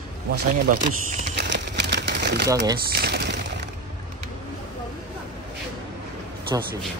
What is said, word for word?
Masanya bagus juga guys, jos ini.